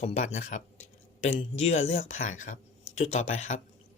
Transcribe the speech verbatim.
สมบัตินะครับเป็นเยื่อเลือกผ่านครับจุดต่อไปครับ